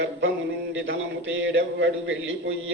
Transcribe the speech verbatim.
గర్భము నుండి ధనము తేడెవ్వడు వెళ్ళిపోయి